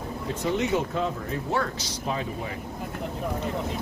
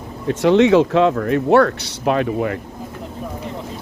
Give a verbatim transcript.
It's a legal cover. It works, by the way.